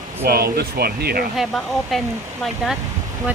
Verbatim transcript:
Well, so this one here. You have open like that.